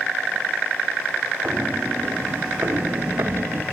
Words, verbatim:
(no speech)